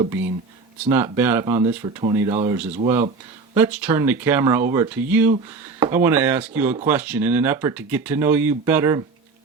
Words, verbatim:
bean. It's not bad. I found this for twenty dollars as well. Let's turn the camera over to you. I want to ask you a question. In an effort to get to know you better,